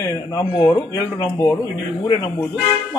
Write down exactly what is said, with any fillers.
ನಂಬುವವರು ಎಲ್ಲರೂ ನಂಬುವವರು ಇಡೀ ಊರೇ ನಂಬುವುದು